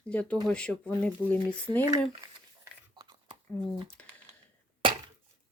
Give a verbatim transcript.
для того, щоб вони були міцними.